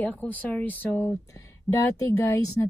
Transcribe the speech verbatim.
Ako sa resort. Dati guys,